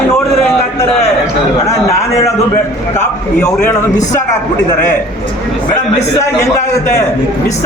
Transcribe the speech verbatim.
ನೋಡಿದ್ರೆ ಹೆಂಗಾಗ್ತಾರೆ ಅಣ್ಣ, ನಾನು ಹೇಳೋದು ಅವ್ರು ಹೇಳೋದು ಮಿಸ್ ಆಗಿ ಹಾಕ್ಬಿಟ್ಟಿದ್ದಾರೆ. ಮಿಸ್ ಆಗಿ ಹೆಂಗಾಗುತ್ತೆ? ಮಿಸ್